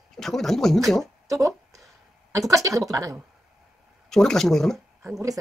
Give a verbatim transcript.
작업에 난이도가 있는데요? 조금? 아니 국화식기 가는 법도 많아요. 좀 어렵게 가시는 거예요 그러면? 아니 모르겠어요.